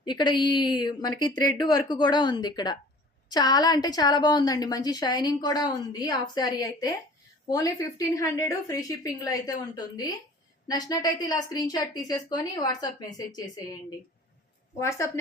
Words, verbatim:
ఇక్కడ ఈ మనకి థ్రెడ్ వర్క్ కూడా ఉంది. ఇక్కడ చాలా అంటే చాలా బాగుందండి, మంచి షైనింగ్ కూడా ఉంది. హాఫ్ శారీ అయితే only fifteen hundred free shipping లో అయితే ఉంటుంది. నచ్చినట్టయితే ఇలా స్క్రీన్ షాట్ తీసేసుకొని వాట్సాప్ మెసేజ్ చేసేయండి. వాట్సాప్